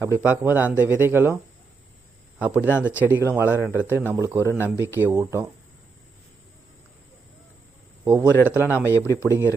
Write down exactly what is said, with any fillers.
அப்படி பார்க்கும்போது அந்த விதைகளும் அப்படி தான் அந்த செடிகளும் வளருன்றது நம்மளுக்கு ஒரு நம்பிக்கையை ஊட்டும். ஒவ்வொரு இடத்துல நாம் எப்படி பிடுங்கி